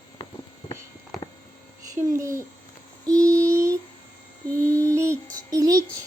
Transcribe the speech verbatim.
Şimdi ilik ilik